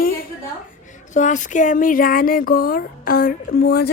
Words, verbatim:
তো আজকে আমি রায়নের ঘর আর মোয়াজ